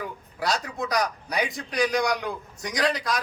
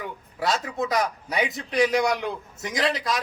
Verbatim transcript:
రాత్రిపూట night shift వెళ్లే వాళ్ళు సింగరేణి